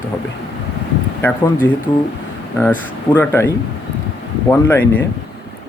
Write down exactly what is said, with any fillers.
হবে। এখন যেহেতু পুরাটাই অনলাইনে